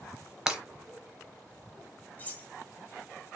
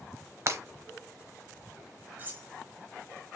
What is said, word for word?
(no speech)